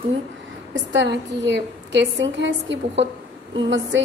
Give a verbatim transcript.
इस तरह की ये केसिंग है इसकी, बहुत मज़े